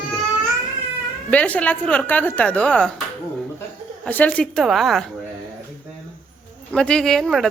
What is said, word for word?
ಬೇರೆ ಶೆಲ್ ಹಾಕಿದ್ರೆ ವರ್ಕ್ ಆಗುತ್ತಾ ಅದು? ಆ ಶೆಲ್ ಸಿಗ್ತಾವಾ? ಮತ್ತೀಗ ಏನು ಮಾಡೋದು?